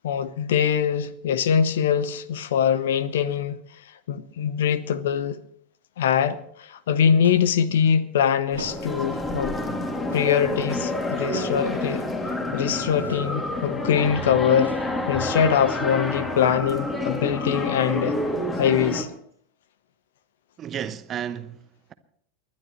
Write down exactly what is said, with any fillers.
Uh, they're essentials for maintaining breathable air. Uh, we need city planners to uh, prioritize restoring, restoring a green cover instead of only planning a building and highways. Yes, and